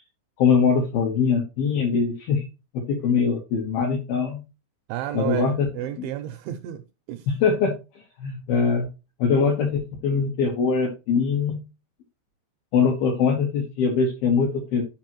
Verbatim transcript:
Como eu moro sozinho assim, às vezes eu fico meio cismado, então, Ah, mas não eu gosto é, eu assim, entendo. é, mas eu gosto de assistir filme de terror assim, quando eu começo a assistir, eu vejo que é muito